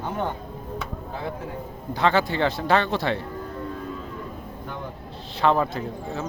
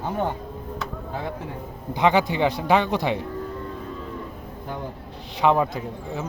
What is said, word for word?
আমরা ঢাকা থেকে ঢাকা থেকে আসছেন। ঢাকা কোথায়? সাভার। সাভার থেকে।